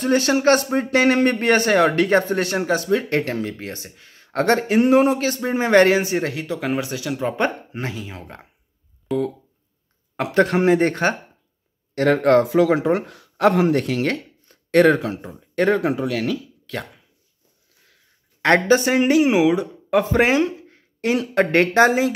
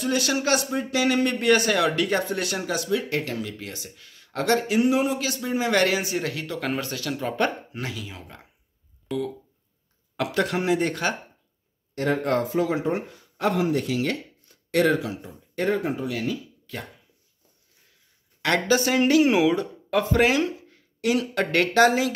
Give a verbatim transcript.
Capsulation का speed ten Mbps है और डीकैप्सुलेशन का स्पीड एट एमबीपीएस है। अगर इन दोनों की स्पीड में वेरिएंस ही रही तो कन्वर्सेशन प्रॉपर नहीं होगा। तो अब तक हमने देखा एरर फ्लो कंट्रोल, अब हम देखेंगे एरर कंट्रोल। एरर कंट्रोल यानी क्या? At the sending node a frame in a data link